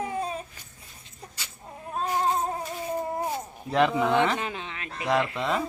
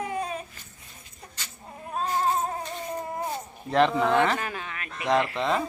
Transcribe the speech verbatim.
జాగ్రత్త జాగ్రత్త